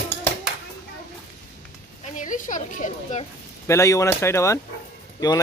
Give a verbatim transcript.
I nearly shot a kid there. Bella, you want to try the one?